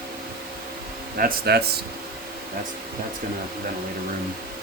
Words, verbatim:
That's that's that's that's gonna ventilate a room.